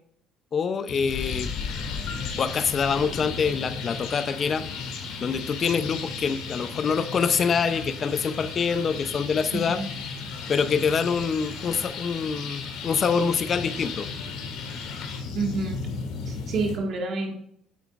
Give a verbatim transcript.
O, eh, o acá se daba mucho antes la, la tocata, que era donde tú tienes grupos que a lo mejor no los conoce nadie, que están recién partiendo, que son de la ciudad, pero que te dan un, un, un, un sabor musical distinto. Uh-huh. Sí, completamente.